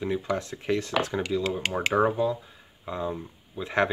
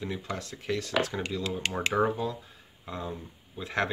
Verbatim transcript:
the new plastic case. It's going to be a little bit more durable. Um, with having